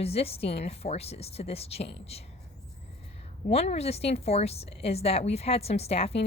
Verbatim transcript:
resisting forces to this change. One resisting force is that we've had some staffing